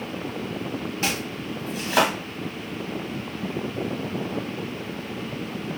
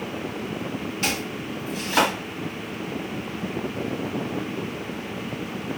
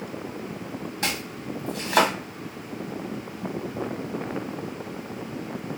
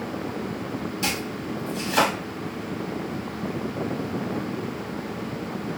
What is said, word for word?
(no speech)